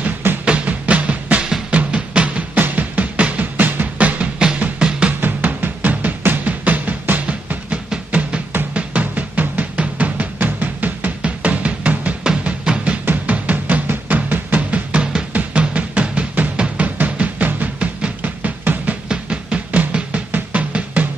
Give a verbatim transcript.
(no speech)